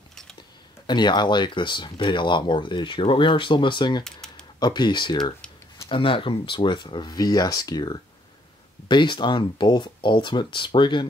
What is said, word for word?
And yeah, I like this bay a lot more with H gear, but we are still missing a piece here. And that comes with V S gear. Based on both Ultimate Spriggan